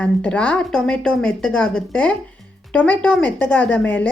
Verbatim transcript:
ನಂತರ tomato ಮೆತ್ತಗಾಗುತ್ತೆ. Tomato ಮೆತ್ತಗಾದ ಮೇಲೆ